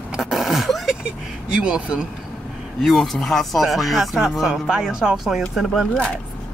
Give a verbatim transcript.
You want some? You want some hot sauce some on your hot Cinnabon? Some fire sauce on your Cinnabon delights.